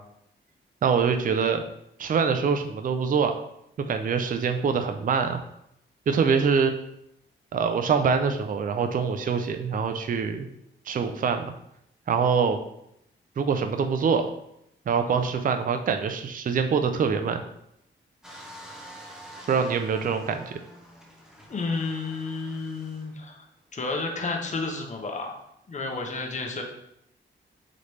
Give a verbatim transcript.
那我就觉得吃饭的时候什么都不做，就感觉时间过得很慢啊，就特别是呃我上班的时候，然后中午休息，然后去吃午饭嘛，然后如果什么都不做，然后光吃饭的话，感觉时时间过得特别慢，不知道你有没有这种感觉？嗯，主要是看吃的是什么吧，因为我现在健身，